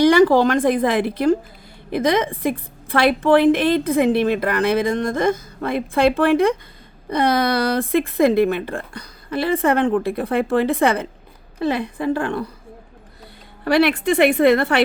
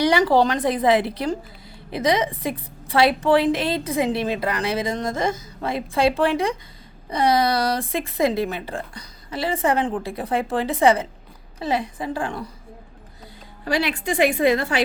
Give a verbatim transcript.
എല്ലാം common size ആയിരിക്കും. ഇത് six five point eight centimetre ആണ് വരുന്നത്. ഫൈവ് പോയിൻറ്റ് സിക്സ് സെൻറ്റിമീറ്റർ അല്ലെങ്കിൽ സെവൻ കൂട്ടിക്കോ, ഫൈവ് പോയിൻറ്റ് സെവൻ അല്ലേ, സെൻറ്ററാണോ? അപ്പോൾ നെക്സ്റ്റ് സൈസ് വരുന്നത് ഫൈവ്